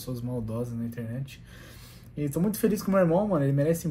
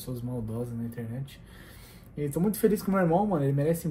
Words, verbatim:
pessoas maldosas na internet. E tô muito feliz com o meu irmão, mano, ele merece